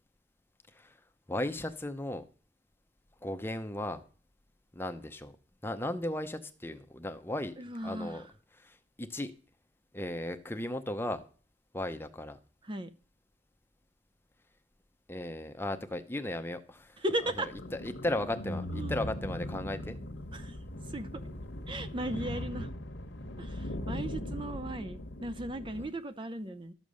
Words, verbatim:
ワイシャツの語源は何でしょう。な、なんでワイシャツっていうのだ、Y、うあの、わいち、えー首元が Y だから、ー。はい。えー、あー、とか言うのやめよう。あの言った、言ったら分かってま、言ったら分かってまで考えて。すごい。投げやりな。ワイシャツの Y。でもそれなんかね、見たことあるんだよね。